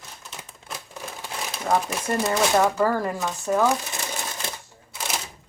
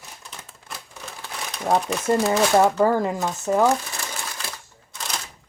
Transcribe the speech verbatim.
Drop this in there without burning myself.